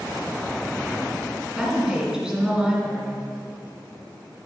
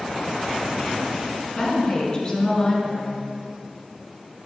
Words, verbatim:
Find the page is in the library.